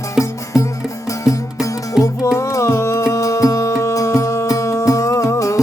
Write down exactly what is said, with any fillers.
(no speech)